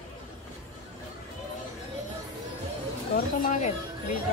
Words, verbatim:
Torto maget.